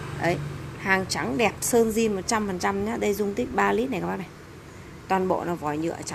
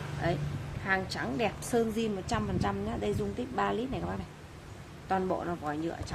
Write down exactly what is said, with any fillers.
Đấy, hàng trắng đẹp, sơn zin một trăm phần trăm nhá. Đây dung tích ba lít này các bác này. Toàn bộ là vỏ nhựa trắng.